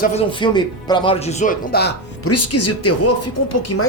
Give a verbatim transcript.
Você vai fazer um filme pra maior de dezoito? Não dá. Por isso que o quesito terror fica um pouquinho mais